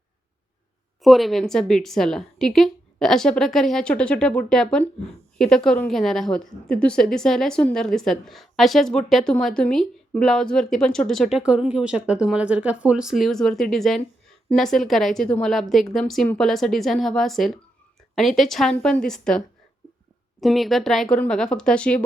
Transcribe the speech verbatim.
Four M एमचा बीट्सवाला. ठीक आहे. तर अशा प्रकारे ह्या छोट्या छोट्या बुट्ट्या आपण इथं करून घेणार आहोत. ते दुसऱ्या दिसायला सुंदर दिसतात. अशाच बुट्ट्या तुम्हाला तुम्ही ब्लाऊजवरती पण छोट्या छोट्या करून घेऊ शकता. तुम्हाला जर का फुल स्लीव्जवरती डिझाईन नसेल करायची, तुम्हाला अगदी एकदम सिम्पल असं डिझाईन हवा असेल आणि ते छान पण दिसतं, तुम्ही एकदा ट्राय करून बघा. फक्त अशी